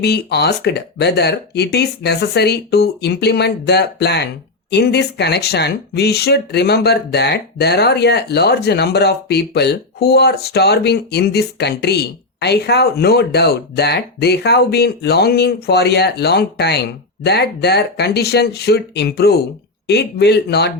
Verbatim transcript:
be asked whether it is necessary to implement the plan. In this connection, we should remember that there are a large number of people who are starving in this country. I have no doubt that they have been longing for a long time that their condition should improve. It will not